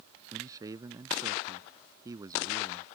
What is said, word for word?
Clean-shaven and filthy, he was reeling.